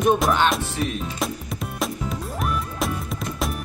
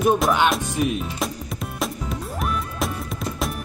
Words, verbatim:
beraksi.